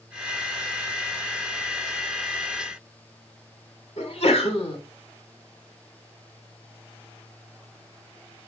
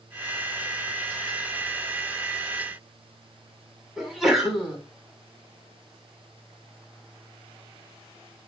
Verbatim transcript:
(no speech)